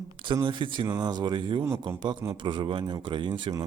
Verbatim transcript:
Це неофіційна назва регіону компактного проживання українців на